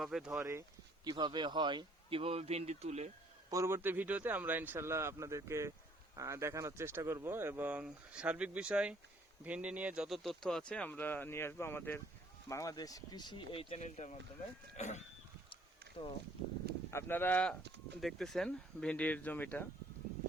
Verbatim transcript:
কিভাবে ধরে, কিভাবে হয়, কিভাবে ভিন্ডি তুলে পরবর্তী ভিডিওতে আমরা ইনশাল্লাহ আপনাদেরকে দেখানোর চেষ্টা করব এবং সার্বিক বিষয় ভিন্ডি নিয়ে যত তথ্য আছে আমরা নিয়ে আসবো আমাদের বাংলাদেশ কৃষি এই চ্যানেলটার মাধ্যমে। তো আপনারা দেখতেছেন ভিন্ডির জমিটা,